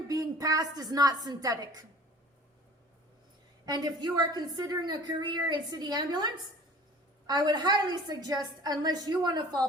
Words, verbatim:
being passed is not synthetic. And if you are considering a career in city ambulance, I would highly suggest, unless you want to fall